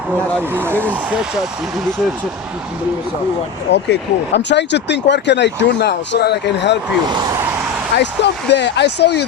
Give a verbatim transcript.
Okay, cool. I'm trying to think, what can I do now so that I can help you? I stopped there. I saw you